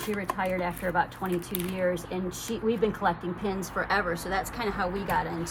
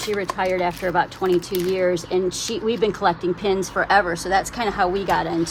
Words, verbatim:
She retired after about twenty-two years, and she we've been collecting pins forever, so that's kind of how we got into